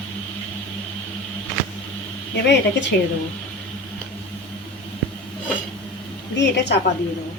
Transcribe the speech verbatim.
এবার এটাকে ছেড়ে দেবো, দিয়ে এটা চাপা দিয়ে দেবো।